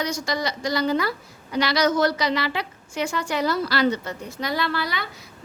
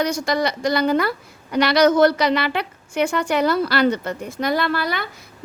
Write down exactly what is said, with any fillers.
Pradesh Telangana, Nagar whole Karnataka, Seshachalam Andhra Pradesh. Nallamala